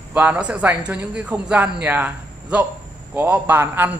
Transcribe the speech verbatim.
Và nó sẽ dành cho những cái không gian nhà rộng, có bàn ăn